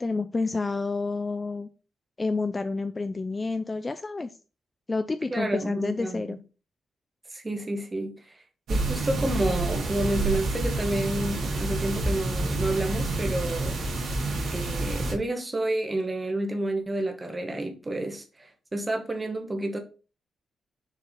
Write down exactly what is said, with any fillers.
tenemos pensado eh, montar un emprendimiento, ya sabes, lo típico, Claro, empezar desde entiendo. cero. Sí, sí, sí. Y justo como, como mencionaste, yo también hace tiempo que no, no hablamos, pero eh, también estoy en el último año de la carrera y pues se estaba poniendo un poquito